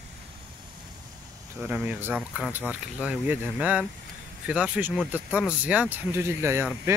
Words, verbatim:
راه ميغزا مقران تبارك الله ويا دهمان في ظرف مده مزيان الحمد لله يا ربي.